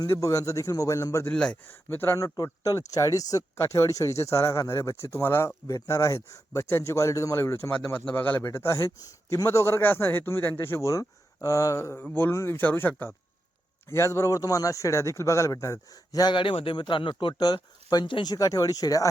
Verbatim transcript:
संदीप भाऊ यांचा देखील मोबाईल नंबर दिलेला आहे। मित्रांनो टोटल चाळीस काठेवाडी शेळीचे चारा खाणारे बच्चे तुम्हाला भेटणार आहेत। बच्चांची क्वालिटी तुम्हाला व्हिडिओच्या माध्यमातून बघायला भेटत आहे। किंमत वगैरे काय असणार हे तुम्ही त्यांच्याशी बोलून बोलून विचारू शकतात। याचबरोबर तुम्हाला शेळ्या देखील बघायला भेटणार आहेत। ह्या गाडीमध्ये मित्रांनो टोटल पंच्याऐंशी काठेवाडी शेळ्या